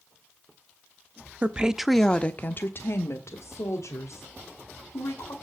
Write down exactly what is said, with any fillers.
for patriotic entertainment of soldiers who recall